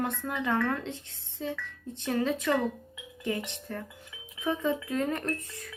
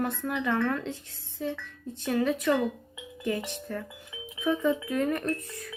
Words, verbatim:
olmasına rağmen ikisi için de çabuk geçti. Fakat düğüne üç